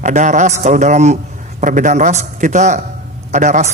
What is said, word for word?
Ada ras, kalau dalam perbedaan ras kita ada ras